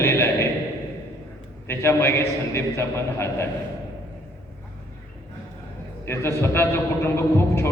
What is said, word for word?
आहे, त्याच्या मागे संदीपचा पण हात आहे. त्याचं स्वतःचं कुटुंब खूप छोटं